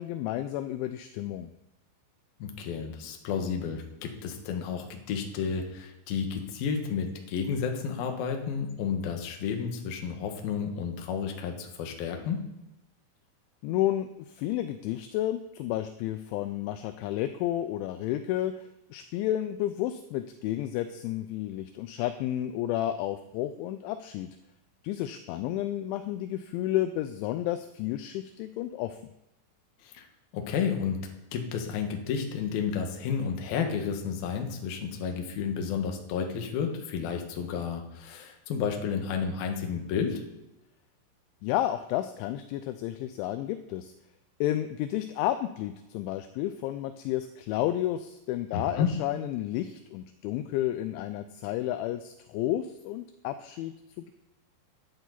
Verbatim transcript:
gemeinsam über die Stimmung. Okay, das ist plausibel. Gibt es denn auch Gedichte, die gezielt mit Gegensätzen arbeiten, um das Schweben zwischen Hoffnung und Traurigkeit zu verstärken? Nun, viele Gedichte, zum Beispiel von Mascha Kaleko oder Rilke, spielen bewusst mit Gegensätzen wie Licht und Schatten oder Aufbruch und Abschied. Diese Spannungen machen die Gefühle besonders vielschichtig und offen. Okay, und gibt es ein Gedicht, in dem das Hin- und Hergerissensein zwischen zwei Gefühlen besonders deutlich wird? Vielleicht sogar zum Beispiel in einem einzigen Bild? Ja, auch das kann ich dir tatsächlich sagen, gibt es. Im Gedicht Abendlied zum Beispiel von Matthias Claudius, denn da Mhm. erscheinen Licht und Dunkel in einer Zeile als Trost und Abschied zugleich.